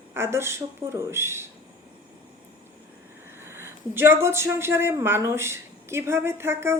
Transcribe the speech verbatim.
আদর্শ পুরুষ। জগৎ সংসারে মানুষ কিভাবে থাকা